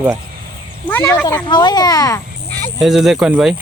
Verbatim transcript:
ভাই এই যে দেখেন ভাই